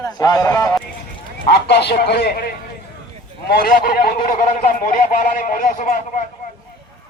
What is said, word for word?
आकाश शेतकरी मोर्या ग्रुप बोंदुडेकरांचा मोर्या बाल आणि मोर्या सोबत